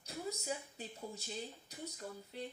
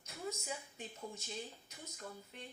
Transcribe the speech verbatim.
Tous des projets, tout ce qu'on fait,